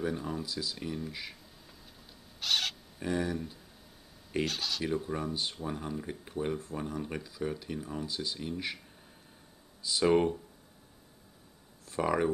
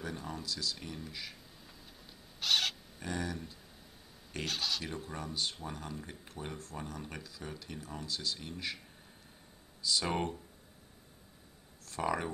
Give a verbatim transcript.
seven ounces each, and eight kilograms, one hundred twelve, one hundred thirteen ounces each. So far away